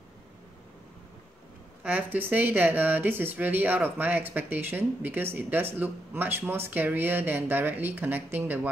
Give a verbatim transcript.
I have to say that uh, this is really out of my expectation, because it does look much more scarier than directly connecting the wire.